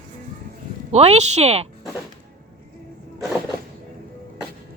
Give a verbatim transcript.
Ой ще.